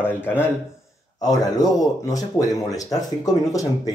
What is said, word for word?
para el canal. Ahora, luego no se puede molestar cinco minutos en